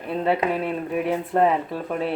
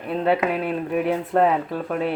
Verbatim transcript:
ఇందాక నేను ఇంగ్రీడియంట్స్లో యాలకుల పొడి